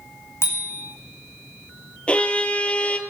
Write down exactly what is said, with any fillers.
(no speech)